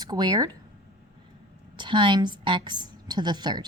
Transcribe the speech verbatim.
squared times x to the third.